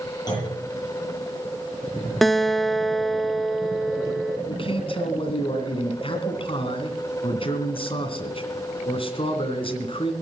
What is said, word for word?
You can't tell whether you are eating apple pie or German sausage or strawberries and cream